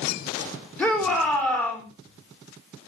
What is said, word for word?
To, uh,